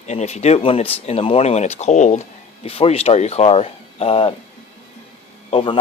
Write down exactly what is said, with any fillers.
And if you do it when it's in the morning when it's cold, before you start your car, uh, overnight,